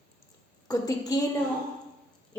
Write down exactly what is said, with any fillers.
Kotiki no